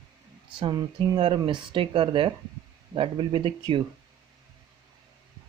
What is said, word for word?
something or a mistake are there, that will be the Q.